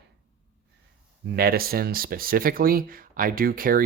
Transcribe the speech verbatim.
medicine specifically. I do carry